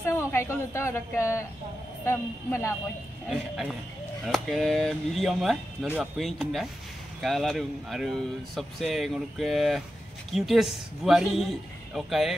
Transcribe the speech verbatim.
Sama kayak kalau tahu ada ke melawan. Ke video mah, lalu apa yang kita? Kalau ada, ada सबसे ngono ke cutest buari okay